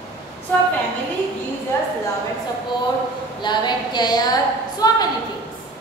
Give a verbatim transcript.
So our family gives us love and support, love and care, so many things.